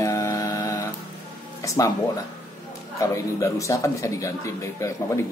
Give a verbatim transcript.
es mambo lah. Kalau ini udah rusak kan bisa diganti, es mambo